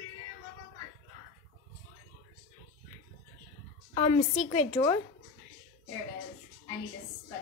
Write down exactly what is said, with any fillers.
Um, secret drawer? There it is. I need to